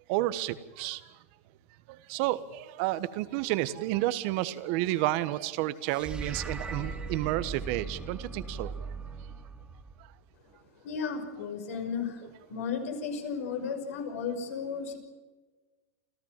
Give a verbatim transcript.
ownerships. So uh, the conclusion is the industry must redefine what storytelling means in an immersive age. Don't you think so? Yeah, of course. And uh, monetization models have also